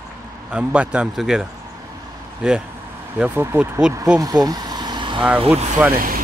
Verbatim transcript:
and bottom together. Yeah, you have to put hood pum pum or hood fanny.